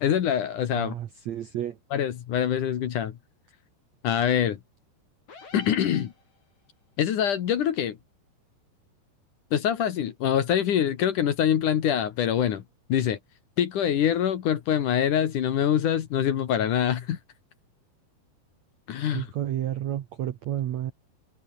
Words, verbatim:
Esa es la, o sea, Sí, sí. varias, varias veces he escuchado. A ver, esa está, yo creo que está fácil, o está difícil, creo que no está bien planteada, pero bueno, dice, pico de hierro, cuerpo de madera, si no me usas, no sirvo para nada. Pico de hierro, cuerpo de madera.